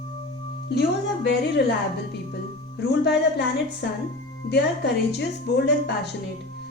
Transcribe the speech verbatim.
Leos are very reliable people. Ruled by the planet Sun, they are courageous, bold and passionate.